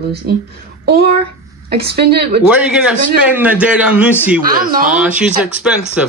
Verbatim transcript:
Lucy. Or I can spend it with... What are you gonna spend, spend the dirt on Lucy with, huh? She's expensive.